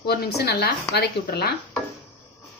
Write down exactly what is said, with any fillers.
ஒரு நிமிஷம் நல்லா வதக்கி விட்டுறலாம்.